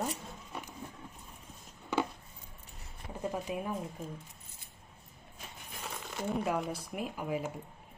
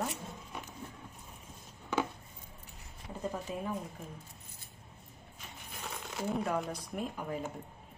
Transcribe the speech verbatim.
அடுத்து பார்த்தீங்கன்னா உங்களுக்கு மூணு டாலர்ஸுமே அவைலபிள்.